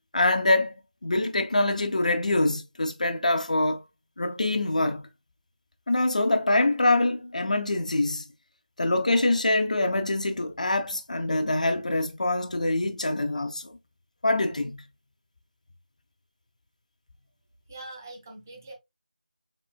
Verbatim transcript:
and that build technology to reduce to spend of uh, routine work. And also the time travel emergencies, the location sharing to emergency to apps and uh, the help response to the each other also. What do you think? Yeah, I completely